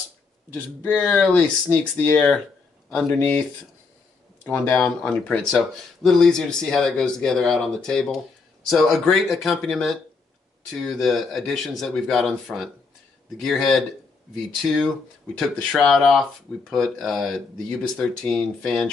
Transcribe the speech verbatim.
just barely sneaks the air underneath, going down on your print. So a little easier to see how that goes together out on the table. So a great accompaniment to the additions that we've got on the front. The Gearhead V two, we took the shroud off, we put uh, the U B I S thirteen fan